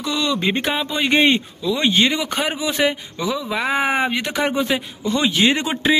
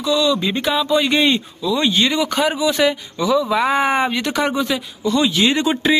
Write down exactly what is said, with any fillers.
को बेबी कहाँ पहुंच गई? ओहो ये देखो खरगोश है। ओहो वाह ये तो खरगोश है। ओहो ये देखो ट्रेन।